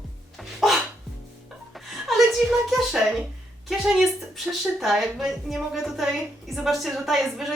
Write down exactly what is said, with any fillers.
O! Ale dziwna kieszeń. Kieszeń jest przeszyta, jakby nie mogę tutaj... I zobaczcie, że ta jest wyżej,